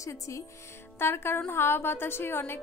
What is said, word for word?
এসেছি, তার কারণ হাওয়া বাতাসে অনেক